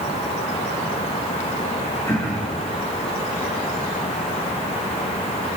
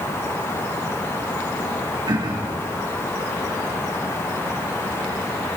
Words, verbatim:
(no speech)